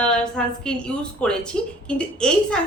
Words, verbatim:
sunscreen use করেছি, কিন্তু এই